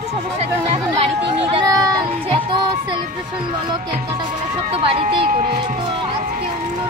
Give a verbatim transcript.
এখন বাড়িতেই নিয়ে যাচ্ছি, যত সেলিব্রেশন বলো কেক কাটা বলো সব তো বাড়িতেই করি। তো আজকে অন্য